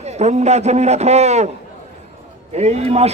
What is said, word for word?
তোমরা জেনে রাখো এই মাস